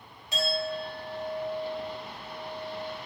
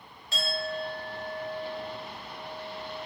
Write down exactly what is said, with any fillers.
(no speech)